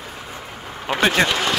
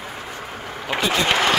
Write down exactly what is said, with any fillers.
Смотрите.